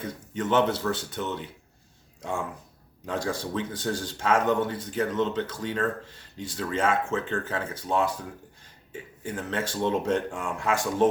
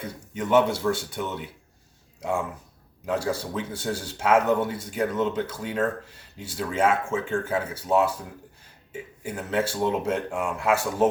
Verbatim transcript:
you love his versatility. Um, now he's got some weaknesses. His pad level needs to get a little bit cleaner. Needs to react quicker. Kind of gets lost in in the mix a little bit. Um, has to low